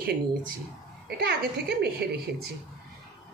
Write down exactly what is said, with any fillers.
মেখে নিয়েছি, এটা আগে থেকে মেখে রেখেছি।